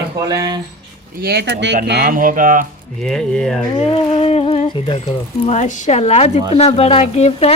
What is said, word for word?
खोलें ये तो देखें नाम होगा ये ये आ गया सीधा करो माशाल्लाह जितना बड़ा गिफ्ट है